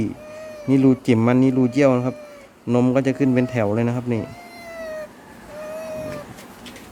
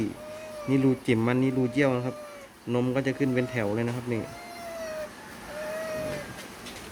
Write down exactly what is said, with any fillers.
นี่รูจิ๋มมันนี่รูเยี่ยวนะครับนมก็จะขึ้นเป็นแถวเลยนะครับนี่